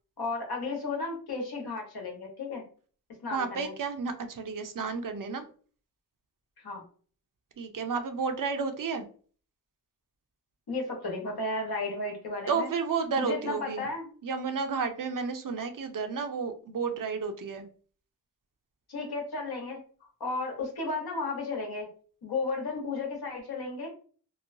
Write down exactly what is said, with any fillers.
और अगली सुबह ना हम केशी घाट चलेंगे, ठीक है, स्नान वहां पे करने। क्या ना, अच्छा ठीक है, स्नान करने ना। हाँ। ठीक है, वहां पे बोट राइड होती है? ये सब तो नहीं पता यार राइड वाइड के बारे तो में। फिर वो उधर मुझे होती इतना होगी, पता है। यमुना घाट में मैंने सुना है कि उधर ना वो बोट राइड होती है। ठीक है चल लेंगे। और उसके बाद ना वहां भी चलेंगे, गोवर्धन पूजा की साइड चलेंगे।